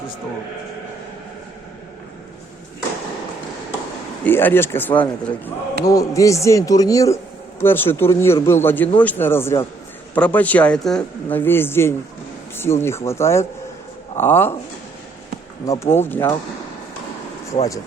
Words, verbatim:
Христовым. И Орешка с вами, дорогие. Ну, весь день турнир. Первый турнир был одиночный разряд. Пробачайте, на весь день сил не хватает, а на полдня хватит.